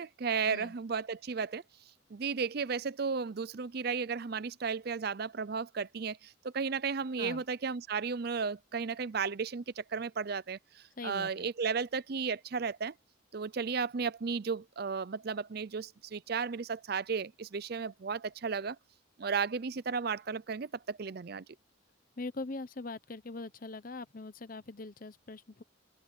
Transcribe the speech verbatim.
खैर हुँ। बहुत अच्छी बात है। जी, देखिए वैसे तो दूसरों की राय अगर हमारी स्टाइल पे ज़्यादा प्रभाव करती है, तो कहीं न कहीं हम ये हाँ, होता है कि हम सारी उम्र कहीं न कहीं वैलिडेशन के चक्कर में पड़ जाते हैं। सही अ, बात है। एक लेवल तक ही अच्छा रहता है। तो चलिए आपने अपनी जो अ, मतलब अपने जो स विचार मेरे साथ साझे इस विषय में बहुत अच्छा लगा और आगे भी इसी तरह वार्तालाप करेंगे, तब तक के लिए धन्यवाद जी। मेरे को भी आपसे बात करके बहुत अच्छा लगा। आपने मुझसे काफ़ी दिलचस्प प्रश्न पू